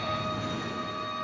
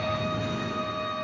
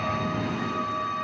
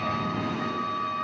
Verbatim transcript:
(no speech)